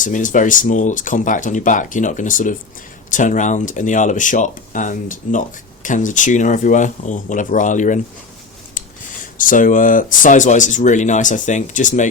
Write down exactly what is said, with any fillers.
I mean, it's very small, it's compact on your back. You're not going to sort of turn around in the aisle of a shop and knock cans of tuna everywhere, or whatever aisle you're in. So uh, size-wise, it's really nice, I think. Just make